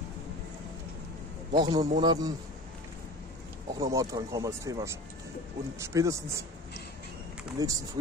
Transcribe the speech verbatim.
Wochen und Monaten auch nochmal dran kommen als Thema. Und spätestens im nächsten Frühjahr